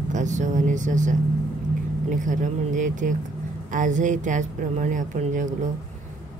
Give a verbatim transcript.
कासव आणि ससा. आणि खरं म्हणजे इथे आजही त्याचप्रमाणे आपण जगलो